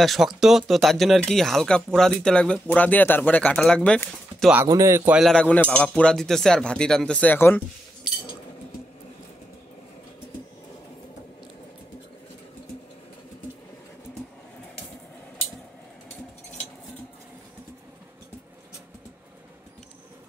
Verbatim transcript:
শক্ত, তো তার জন্য আর কি হালকা পোড়া দিতে লাগবে, পোড়া দিয়ে তারপরে কাটা লাগবে। তো আগুনে, কয়লার আগুনে বাবা পোড়া দিতেছে আর ভাতি টানতেছে এখন।